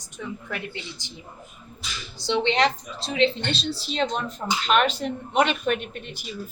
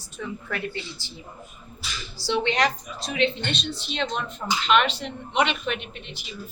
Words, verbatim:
term credibility. So we have two definitions here, one from Carson. Model credibility